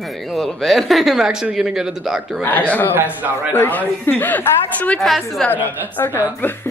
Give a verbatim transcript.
hurting a little bit. I'm actually gonna go to the doctor when actually I get home. Passes out right like, now. actually passes actually out. No, that's okay. Not.